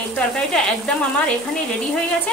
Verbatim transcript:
তরকারিটা একদম আমার এখানে রেডি হয়ে গেছে।